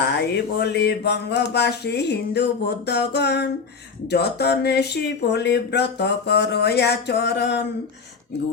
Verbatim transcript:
তাই বলি বঙ্গবাসী হিন্দু বৌদ্ধগণ, যতনে শিবলি ব্রত কর আচরণ।